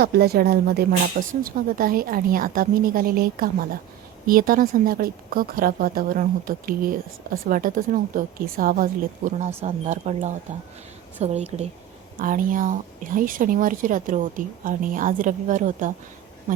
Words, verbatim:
आपल्या चॅनलमध्ये मनापासून स्वागत आहे। आणि आता मी निघालेले कामाला। येताना संध्याकाळी इतकं खराब वातावरण होतं की असं वाटतच नव्हतं की सहा वाजलेत, पूर्ण असा अंधार पडला होता सगळीकडे। आणि ही शनिवारची रात्र होती आणि आज रविवार होता।